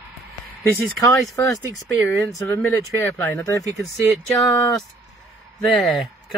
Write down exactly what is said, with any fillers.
This is Kai's first experience of a military airplane. I don't know if you can see it just there.